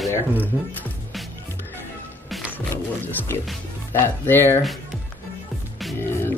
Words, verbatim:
there. Mm-hmm. So we'll just get that there. And